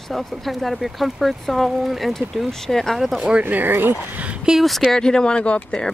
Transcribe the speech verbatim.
So sometimes out of your comfort zone and to do shit out of the ordinary. He was scared. He didn't want to go up there.